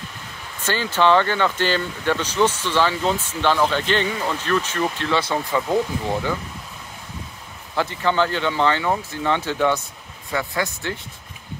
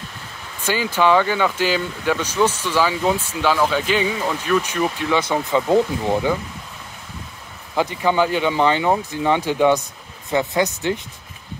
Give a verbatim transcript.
zehn Tage nachdem der Beschluss zu seinen Gunsten dann auch erging und YouTube die Löschung verboten wurde, hat die Kammer ihre Meinung, sie nannte das verfestigt,